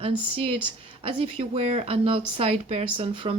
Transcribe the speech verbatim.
and see it as if you were an outside person from